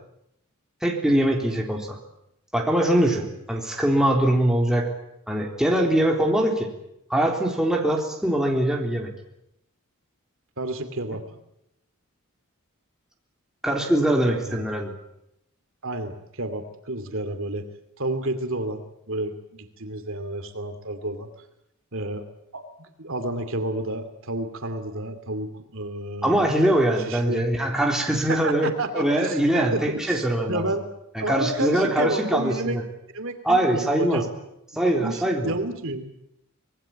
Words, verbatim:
tek bir yemek yiyecek olsan. Bak ama şunu düşün. Hani sıkılma durumun olacak. Hani genel bir yemek olmalı ki. Hayatının sonuna kadar sıkılmadan yiyeceğin bir yemek. Karışık kebap. Karışık ızgara demek istedin herhalde. Aynen. Kebap, ızgara böyle tavuk eti de olan, böyle gittiğimizde yani restoranlarda olan e, Adana kebabı da, tavuk kanadı da, tavuk... E, Ama hile o yani bence. Yani karışık ızgara demek ve hile yani. Tek bir şey söylemen lazım. Yani karışık ızgara karışık kaldı üstünde. Hayır sayılmaz. Sayılır, sayılır. Yanlış mıyım?